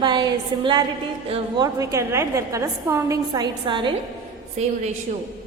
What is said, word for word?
By similarity, uh, what we can write, their corresponding sides are in same ratio.